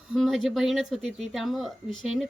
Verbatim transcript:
माझी बहीणच होती ती, त्यामुळं विषय नाही